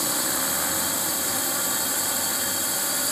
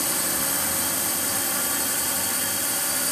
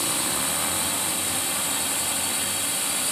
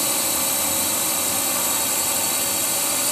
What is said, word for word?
(no speech)